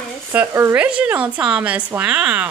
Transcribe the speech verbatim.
The original Thomas, wow.